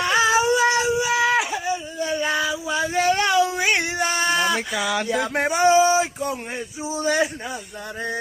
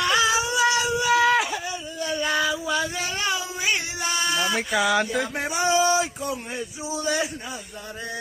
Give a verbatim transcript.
Mami, cante. Ya me voy con Jesús de Nazaret.